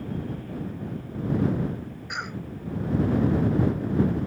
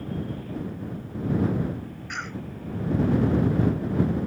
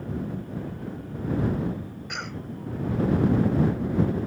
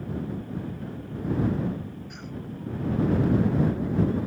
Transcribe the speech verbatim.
(no speech)